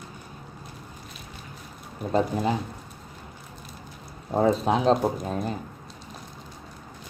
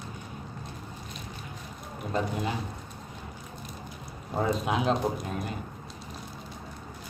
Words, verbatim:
இதை பார்த்தீங்கன்னா எவ்வளோ ஸ்ட்ராங்காக போட்டிருக்காங்க.